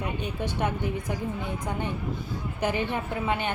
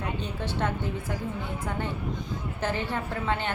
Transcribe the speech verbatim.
तर एकच टाक देवीचा घेऊन यायचा नाही. तर ह्याप्रमाणे